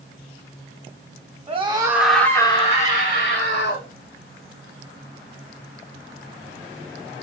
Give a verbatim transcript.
(no speech)